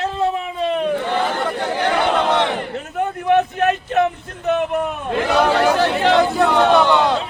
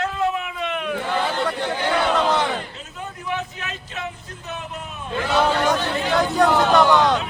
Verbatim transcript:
ദളിത് ആദിവാസി ഐക്യം സിന്ദാബാദ്.